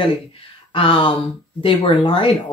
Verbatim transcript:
Um, they were lying